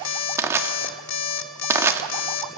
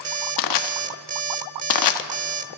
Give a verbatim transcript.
(no speech)